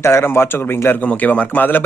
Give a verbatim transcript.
Telegram WhatsApp லிங்க்ல இருக்கும். ஓகேவா? மறக்காம அதுல